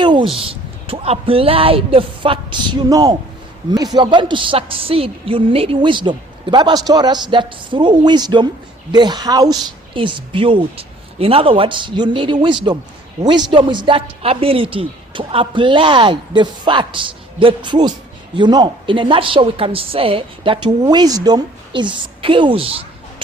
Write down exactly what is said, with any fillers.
refuse to apply the facts you know. If you are going to succeed, you need wisdom. The Bible has taught us that through wisdom, the house is built. In other words, you need wisdom. Wisdom is that ability to apply the facts, the truth, you know. In a nutshell, we can say that wisdom is skills